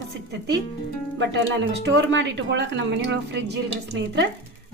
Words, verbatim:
ಸಿಗ್ತೈತಿ. ಬಟ್ ನನಗೆ ಸ್ಟೋರ್ ಮಾಡಿ ಇಟ್ಕೊಳ್ಳೋಕೆ ನಮ್ಮ ಮನೆಯೊಳಗೆ ಫ್ರಿಜ್ ಇಲ್ಲರಿ ಸ್ನೇಹಿತರೆ.